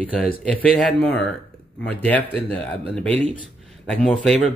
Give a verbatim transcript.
Because if it had more more depth in the in the bay leaves, like more flavor,